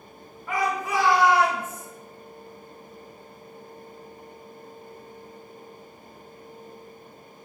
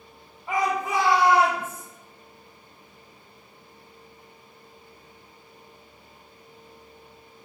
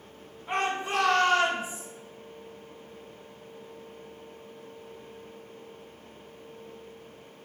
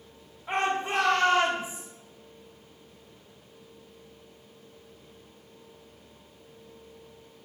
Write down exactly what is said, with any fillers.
Advance!